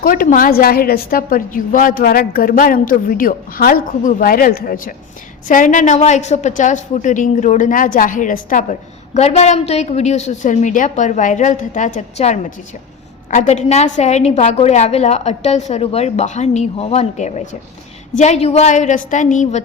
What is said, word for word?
કોટમાં જાહેર રસ્તા પર યુવા દ્વારા ગરબા રમતો વિડીયો હાલ ખૂબ વાયરલ થયો છે. શહેરના નવા એકસો પચાસ ફૂટ રિંગ રોડના જાહેર રસ્તા પર ગરબા રમતો એક વિડીયો સોશિયલ મીડિયા પર વાયરલ થતાં ચકચાર મચી છે. આ ઘટના શહેરની ભાગોળે આવેલા અટલ સરોવર બહારની હોવાનું કહેવાય છે, જ્યાં યુવાએ રસ્તાની